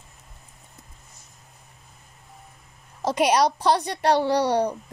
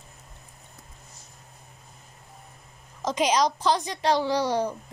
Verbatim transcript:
Okay, I'll pause it a little bit.